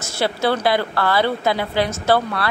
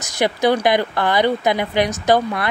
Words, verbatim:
చెప్తూ ఉంటారు. ఆరు తన ఫ్రెండ్స్తో మా